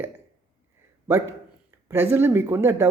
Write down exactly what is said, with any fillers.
but ప్రజలు మీకున్న doubt